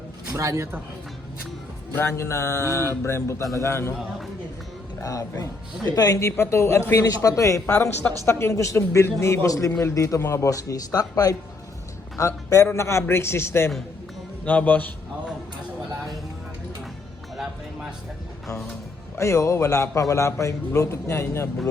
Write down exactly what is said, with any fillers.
Brand nyo to. Brand nyo na Brembo talaga, no? Grabe. Ito, hindi pa to, unfinished pa to eh. Parang stock-stock yung gustong build ni Boss Lemuel dito mga boski. Stock pipe, uh, pero naka-brake system. No, boss? Oo, kaso wala yung wala pa yung master. Uh, ay, oo, wala pa, wala pa yung Bluetooth niya. Yun niya, Bluetooth.